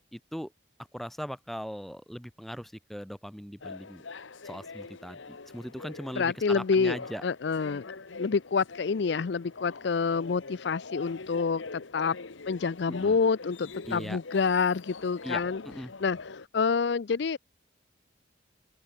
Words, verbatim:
Itu aku rasa bakal lebih pengaruh sih ke dopamin dibanding soal smoothie tadi. Smoothie itu kan cuman lebih ke Berarti sarapannya lebih aja. heeh, lebih kuat ke ini ya, lebih kuat ke motivasi untuk tetap menjaga mood, untuk tetap Iya. bugar gitu Iya, kan. mhm. Nah, eee, jadi